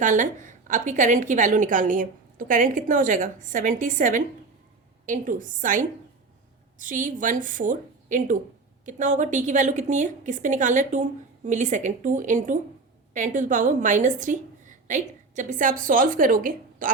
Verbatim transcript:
निकालना है, आपकी करंट की वैल्यू निकालनी है। तो करंट कितना हो जाएगा, seventy seven into sine three one four into कितना होगा, टी की वैल्यू कितनी है, किस पे निकालना है, to milli second, two into ten to the power minus three, right. जब इसे आप सॉल्व करोगे तो